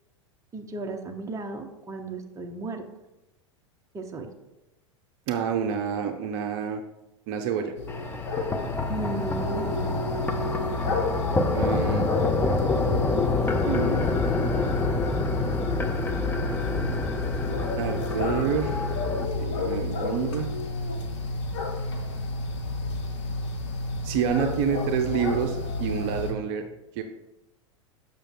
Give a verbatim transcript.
y lloras a mi lado cuando estoy muerta. ¿Qué soy? Ah, una, una, una cebolla. No, Ah, a ver, sigo pensando. Si Ana tiene tres libros y un ladrón le, lle-